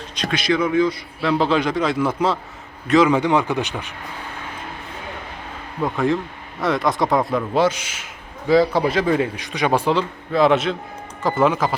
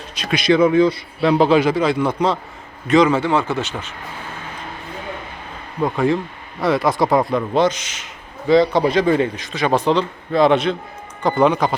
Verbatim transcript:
çıkış yer alıyor. Ben bagajda bir aydınlatma görmedim arkadaşlar. Bakayım. Evet, ask aparatları var. Ve kabaca böyleydi. Şu tuşa basalım ve aracın kapılarını kapatalım.